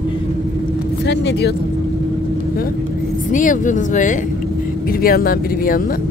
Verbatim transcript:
Sen ne diyordun? Ha? Siz ne yapıyorsunuz böyle? Biri bir yandan biri bir yandan.